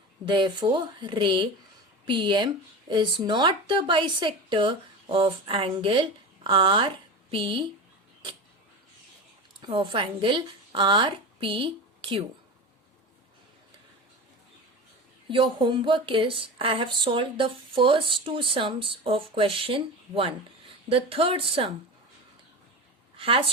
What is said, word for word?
Therefore, ray P M is not the bisector of angle R P of angle R P Q. Your homework is, I have solved the first two sums of question one. The third sum has